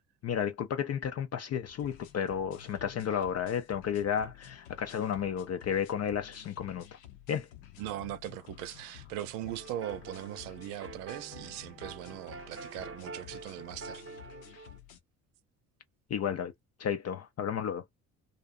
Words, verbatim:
Mira, disculpa que te interrumpa así de súbito, pero se me está haciendo la hora, ¿eh? Tengo que llegar a casa de un amigo que quedé con él hace cinco minutos. Bien, No, no te preocupes, pero fue un gusto ponernos al día otra vez y siempre es bueno platicar. Mucho éxito en el máster. igual, David. Chaito, hablamos luego.